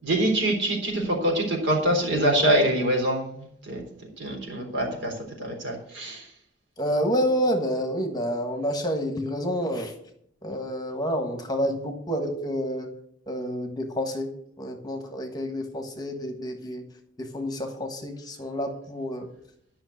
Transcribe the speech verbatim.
J'ai dit, tu, tu, tu, te focus, tu te contentes sur les achats et les livraisons. Tu ne veux pas te casser la tête avec ça. Euh, ouais, ouais, ouais, bah, oui, bah, en achat et livraison, euh, euh, voilà, on travaille beaucoup avec euh, euh, des Français. Honnêtement, on travaille qu'avec des Français, des, des, des- des fournisseurs français qui sont là pour, euh,